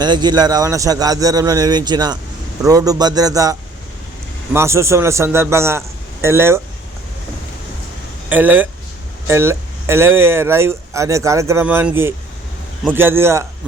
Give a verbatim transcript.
మెదక్ జిల్లా రవాణా శాఖ ఆధ్వర్యంలో నిర్వహించిన రోడ్డు భద్రత మాసోత్సవాల సందర్భంగా ఎలే ఎలే ఎలే రైవ్ అనే కార్యక్రమానికి ముఖ్య అతిథిగా